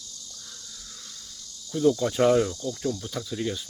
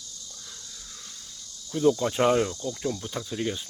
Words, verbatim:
구독과 좋아요 꼭 좀 부탁드리겠습니다.